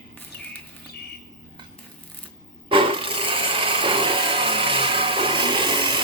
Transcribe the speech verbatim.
(no speech)